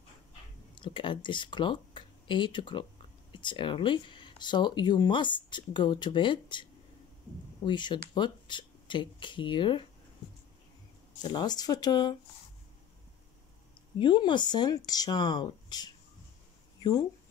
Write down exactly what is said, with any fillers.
Look at this clock, eight o'clock. It's early, so you must go to bed. We should put tick here. The last photo. You mustn't shout. You